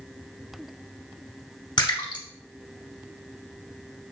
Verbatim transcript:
(no speech)